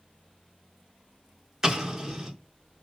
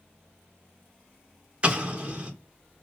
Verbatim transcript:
(no speech)